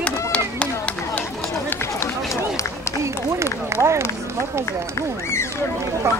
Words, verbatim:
И горе, лаем, два козя. Ну, там